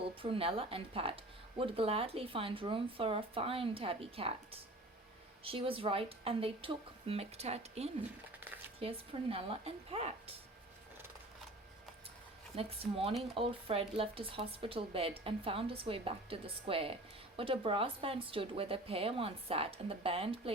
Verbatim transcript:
Prunella and Pat would gladly find room for a fine tabby cat. She was right, and they took McTat in. Here's Prunella and Pat. Next morning, old Fred left his hospital bed and found his way back to the square, but a brass band stood where the pair once sat, and the band played